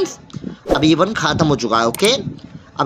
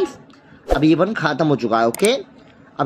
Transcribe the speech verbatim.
अब ये वन खत्म हो चुका है। ओके